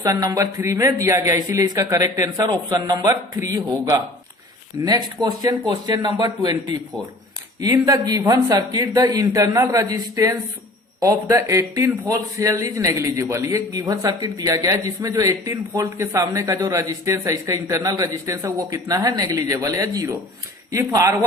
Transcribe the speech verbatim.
Option number three में दिया गया, इसीलिए इसका correct answer option number three होगा। Next question, question number twenty four. In the given circuit the internal resistance of the eighteen volt cell is negligible. ये given circuit दिया गया है जिसमें जो एटीन वोल्ट के सामने का जो रेजिस्टेंस है, इसका इंटरनल रेजिस्टेंस है वो कितना है, नेग्लिजिबल या जीरो। If are